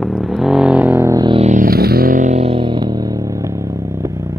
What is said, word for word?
(no speech)